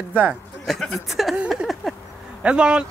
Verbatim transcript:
That's one.